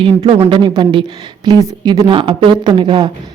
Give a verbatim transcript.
ఇంట్లో ఉండనివ్వండి ప్లీజ్, ఇది నా అభ్యర్థనగా